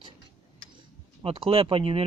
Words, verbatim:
Отклепані